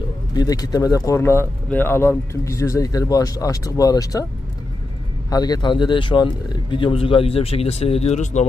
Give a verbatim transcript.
Bir de kitlemede korna ve alarm tüm gizli özellikleri bu açtık bu araçta. Hareket halinde de şu an videomuzu gayet güzel bir şekilde seyrediyoruz. Normal